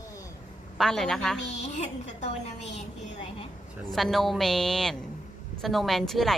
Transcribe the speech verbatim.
ปั้นเลยนะคะสโตนแมนคืออะไรคะสโนว์แมนสโนว์แมนชื่ออะไร